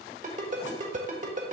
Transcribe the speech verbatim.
(no speech)